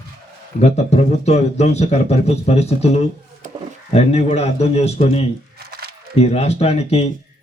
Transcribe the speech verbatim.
గత ప్రభుత్వ విధ్వంసకర పరిస్థితులు అవన్నీ కూడా అర్థం చేసుకొని ఈ రాష్ట్రానికి